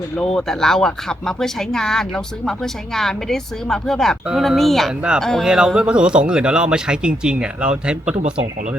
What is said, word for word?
โลแต่เราอะขับมาเพื่อใช้งานเราซื้อมาเพื่อใช้งานไม่ได้ซื้อมาเพื่อแบบนู่นนี่อ่ะแบบโอเคเราด้วยวัตถุประสงค์อื่นเดี๋ยวเราเอามาใช้จริงๆเนี่ยเราใช้วัตถุประสงค์ของรถ